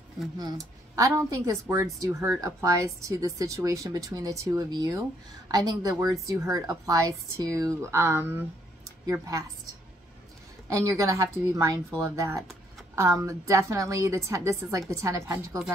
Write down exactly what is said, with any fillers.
Mm-hmm. I don't think this words do hurt applies to the situation between the two of you. I think the words do hurt applies to um, your past. And you're going to have to be mindful of that. Um, definitely, the ten, this is like the Ten of Pentacles